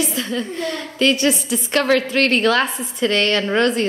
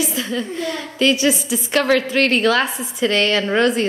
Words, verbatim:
They just discovered three D glasses today, and Rosie